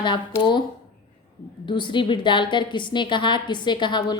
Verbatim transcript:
आपको दूसरी बिट डालकर किसने कहा, किससे कहा बोले